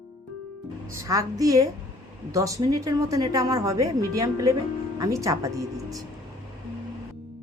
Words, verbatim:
শাক দিয়ে দশ মিনিটের মতন এটা আমার হবে। মিডিয়াম ফ্লেমে আমি চাপা দিয়ে দিচ্ছি।